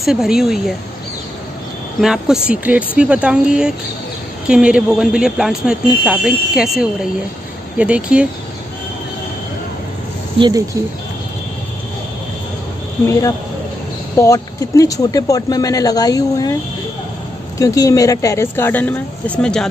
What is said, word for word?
से भरी हुई है। मैं आपको सीक्रेट्स भी बताऊंगी एक कि मेरे बोगनविलिया प्लांट्स में इतनी फ्लावरिंग कैसे हो रही है। ये देखिए, ये देखिए मेरा पॉट, कितने छोटे पॉट में मैंने लगाई हुए हैं क्योंकि ये मेरा टेरेस गार्डन में, इसमें ज़्यादा